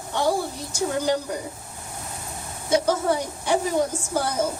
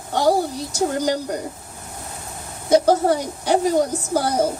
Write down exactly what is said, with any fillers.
all of you to remember that behind everyone's smile